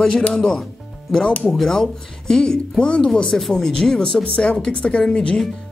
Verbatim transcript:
vai girando, ó, grau por grau. E quando você for medir, você observa o que você está querendo medir.